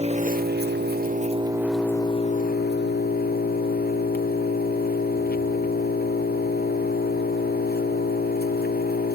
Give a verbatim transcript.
(no speech)